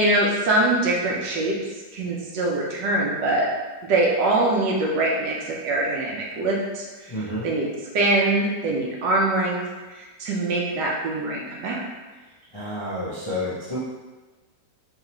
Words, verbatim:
You know, some different shapes can still return, but they all need the right mix of aerodynamic lift. Mm-hmm. They need spin, they need arm length to make that boomerang come back. Oh, so it's